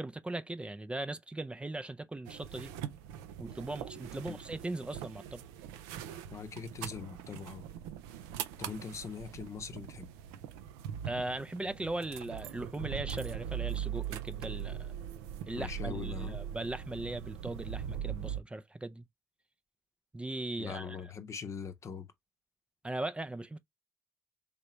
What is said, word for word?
بتاكلها كده يعني، ده ناس بتيجي المحل عشان تاكل الشطه دي وبيطلبوها مخصوص، بيطلبوها مخصوص، هي تنزل اصلا مع الطبخ. بعد كده تنزل مع الطبخ. طب انت اصلا ايه اكل المصري بتحبه؟ آه انا بحب الاكل اللي هو اللحوم اللي هي الشرقي، عارفها اللي هي السجق، الكبده، اللحمه، اللحمه اللي هي بالطاجن، اللحمه كده ببصل، مش عارف الحاجات دي دي لا انا ما بحبش الطواجن. انا بقى انا مش بحب